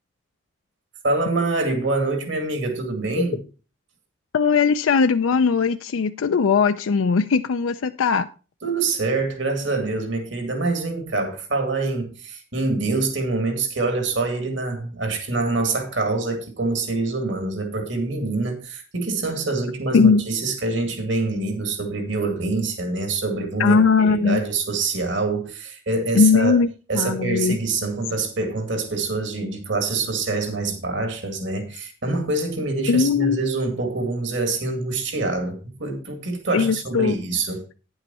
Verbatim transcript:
Fala Mari, boa noite, minha amiga, tudo bem? Oi, Alexandre, boa noite. Tudo ótimo. E como você tá? Tudo certo, graças a Deus, minha querida. Mas vem cá, por falar em, em Deus, tem momentos que olha só ele na, acho que na nossa causa aqui como seres humanos, né? Porque, menina, o que que são essas últimas Sim. notícias que a gente vem lido sobre violência, né? Sobre Ah, vulnerabilidade social, é- nem essa me essa fale. perseguição contra as, pe- contra as pessoas de, de classes sociais mais baixas, né? É uma coisa que me deixa, assim, às Sim, vezes um pouco, vamos dizer assim, angustiado. O que que tu acha sobre isso. isso?